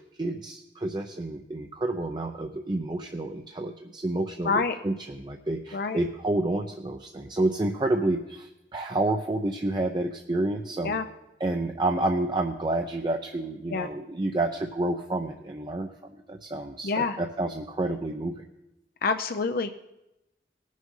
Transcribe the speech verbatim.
Kids possess an incredible amount of emotional intelligence, emotional Right. retention, like, they Right. they hold on to those things, so it's incredibly powerful that you had that experience, so Yeah. and I'm I'm I'm glad you got to, you Yeah. know, you got to grow from it and learn from it. That sounds that Yeah. that sounds incredibly moving. Absolutely.